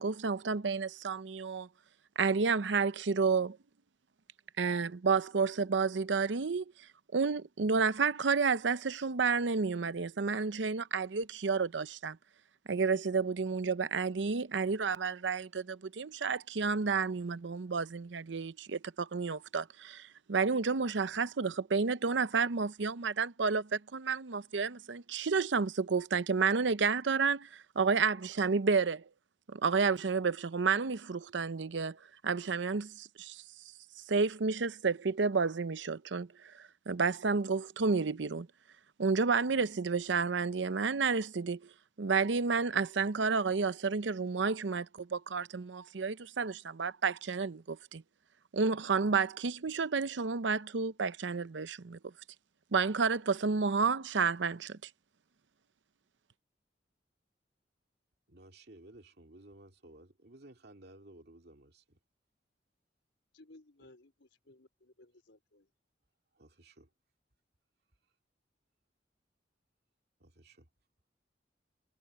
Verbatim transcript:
گفتم گفتم بین سامی و علی هم هر کی رو بازپرس بازی داری، اون دو نفر کاری از دستشون بر نمی اومده. مثلا من چینو علی و کیا رو داشتم، اگه رسیده بودیم اونجا به علی علی رو اول رأی داده بودیم، شاید کیا هم در می اومد با اون بازی میکرد یا هیچ اتفاقی می افتاد. ولی اونجا مشخص بود خب بین دو نفر مافیا اومدن بالا. فکر کن من اون مافیای مثلا چی داشتم واسه گفتن که منو نگه دارن آقای ابریشمی بره، آقای ابریشمی رو بفروشن. خب منو میفروختن دیگه، ابریشمی هم سیف میشه، سفید بازی میشد، چون بستم گفت تو میری بیرون. اونجا باید میرسیدی به شهروندی من، نرسیدی. ولی من اصلا کار آقای یاسر که رو مایک اومد گفت با کارت مافیایی دوست نداشتم، باید بک چنل میگفتی. اون خانم باید کیک میشد، ولی شما باید تو بک چنل بهشون میگفتی. با این کارت واسه ماها شهروند شدی. ناشیه بدشون. بذار من صحبت بذار این خنده رو دوباره بزنم مرسی. چه بدی من این کوچ بدم بندازم پایین. حافظ شو. حافظ شو.